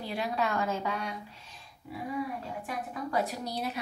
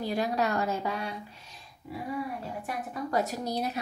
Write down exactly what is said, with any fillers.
มีเรื่องราวอะไรบ้างเดี๋ยวอาจารย์จะต้องเปิดชุดนี้นะคะ